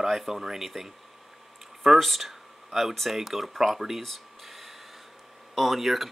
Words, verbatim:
iPhone or anything. First, I would say go to Properties on your computer.